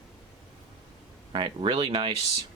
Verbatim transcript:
All right, really nice.